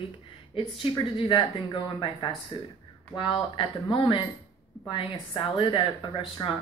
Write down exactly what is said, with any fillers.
it's cheaper to do that than go and buy fast food. While at the moment, buying a salad at a restaurant